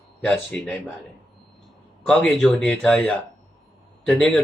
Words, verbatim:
ရရှိနိုင်ပါတယ်ကောင်းကင်ကြိုအနေထားရတနင်္ဂ